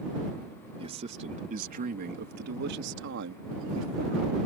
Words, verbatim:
The assistant is dreaming of the delicious time only for her.